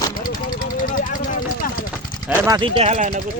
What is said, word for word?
Eh masih dah lah nak